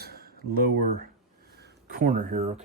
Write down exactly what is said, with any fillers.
lower corner here. Okay.